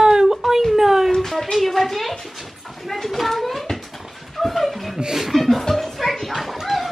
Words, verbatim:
Oh, I know. Ready? You ready? You ready, darling? Oh my goodness. Everybody's ready. I know.